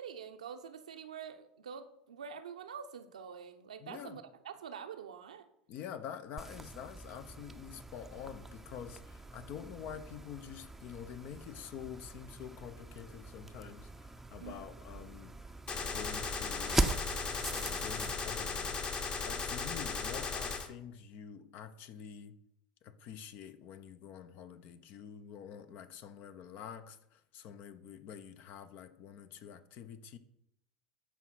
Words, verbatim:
city and go to the city where go where everyone else is going. Like that's yeah. what that's what I would want. Yeah, that that is that is absolutely spot on, because I don't know why people just, you know, they make it so seem so complicated sometimes about um what are things you actually appreciate when you go on holiday? Do you go like somewhere relaxed, somewhere where you'd have like one or two activities?